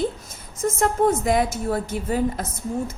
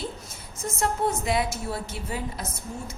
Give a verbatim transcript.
So suppose that you are given a smooth